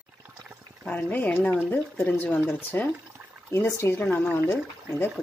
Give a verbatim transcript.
பாருங்கள் எண்ணெய் வந்து பிரிஞ்சு வந்துருச்சு. இந்த ஸ்டேஜில் நம்ம வந்து இந்த